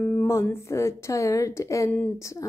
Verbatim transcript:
month uh, tired and